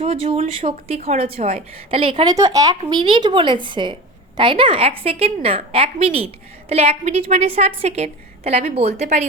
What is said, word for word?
Joule শক্তি খরচ হয়। তাহলে এখানে তো এক মিনিট বলেছে, তাই না? এক সেকেন্ড না, এক মিনিট। তাহলে এক মিনিট মানে ষাট সেকেন্ড। তাহলে আমি বলতে পারি